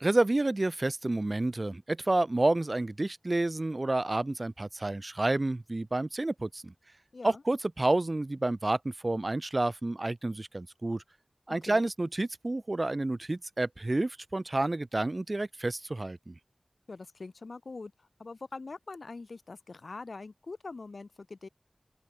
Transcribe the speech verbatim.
Reserviere dir feste Momente, etwa morgens ein Gedicht lesen oder abends ein paar Zeilen schreiben, wie beim Zähneputzen. Auch Ja, kurze Pausen wie beim Warten vorm Einschlafen eignen sich ganz gut. Ein okay. kleines Notizbuch oder eine Notiz-App hilft, spontane Gedanken direkt festzuhalten. Ja, das klingt schon mal gut. Aber woran merkt man eigentlich, dass gerade ein guter Moment für Gedichte?